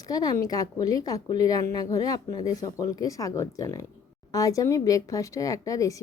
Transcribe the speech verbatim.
নমস্কার, আমি কাকলি কাকলি রান্নাঘরে আপনাদের সকলকে স্বাগত জানাই। আজ আমি ব্রেকফাস্টের একটা রেসিপি